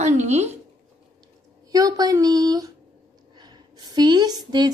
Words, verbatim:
अनि यो पनि फिस दे